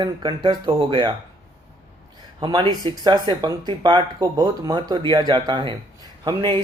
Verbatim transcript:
कंठस्थ हो गया। हमारी शिक्षा से पंक्ति पाठ को बहुत महत्व दिया जाता है। हमने